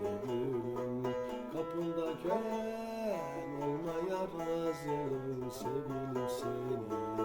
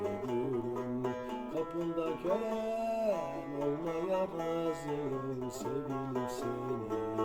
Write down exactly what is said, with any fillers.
Gülüm kapındayken olmaya razım, sevinip seni